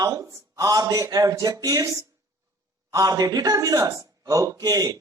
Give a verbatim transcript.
Nouns? Are they adjectives? Are they determiners? Okay.